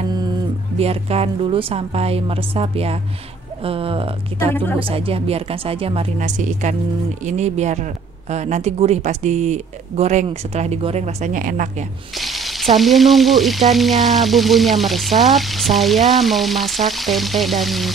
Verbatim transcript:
biarkan dulu sampai meresap ya. Uh, kita tunggu saja, biarkan saja marinasi ikan ini biar uh, nanti gurih pas digoreng. Setelah digoreng rasanya enak ya. Sambil nunggu ikannya bumbunya meresap, saya mau masak tempe dan